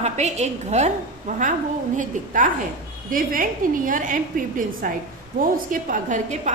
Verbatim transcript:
वहाँ पे एक घर वहाँ वो उन्हें दिखता है। They went near and peeped inside. वो उसके घर के